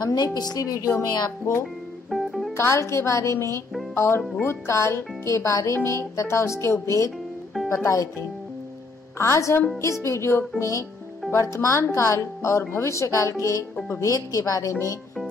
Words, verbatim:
हमने पिछली वीडियो में आपको काल के बारे में और भूतकाल के बारे में तथा उसके उपभेद बताए थे। आज हम इस वीडियो में वर्तमान काल और भविष्य काल के उपभेद के बारे में